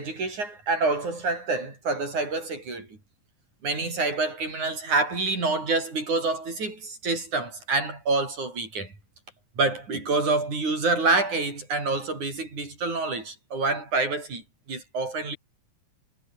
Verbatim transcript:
education and also strengthened for the cyber security. Many cyber criminals happily not just because of the sy- systems and also weekend, but because of the user lack age and also basic digital knowledge. One privacy is often